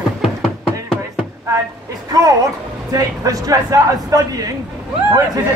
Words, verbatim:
Anyways, and it's called Take the Stress Out of Studying, which is